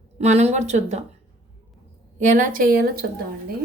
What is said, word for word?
మనం కూడా చూద్దాం, ఎలా చేయాలో చూద్దామండి.